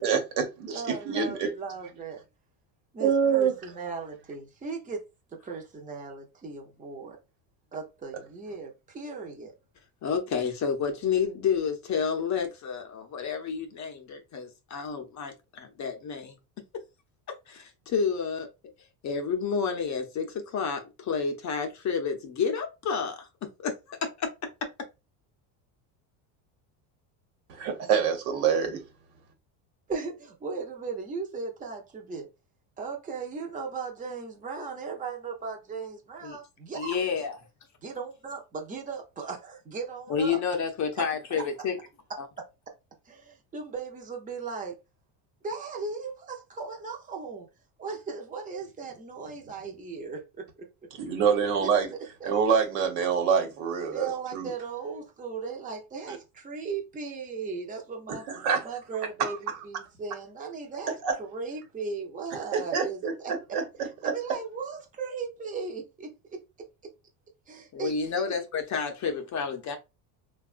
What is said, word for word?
Oh, love it, love it. Miss Personality. She gets the Personality Award of the year, period. Okay, so what you need to do is tell Alexa or whatever you named her, because I don't like that name, to uh, every morning at six o'clock play Ty Tribbett's Get Up. Uh. That's hilarious. Wait a minute, you said Ty Tribbett. Okay, you know about James Brown. Everybody know about James Brown. Get yeah. Up. Get on up, but get up, get on well, up. Well, you know that's where Ty Tribbett took it from. Them babies would be like, Daddy, what's going on? What is what is that noise I hear? You know they don't like they don't like nothing they don't like for real. They that's don't true. Like that old school. They like that's creepy. That's what my my grandbaby be saying. Honey, that's creepy. What is that? I be like, what's creepy? Well, you know that's where Ty Tribbett probably got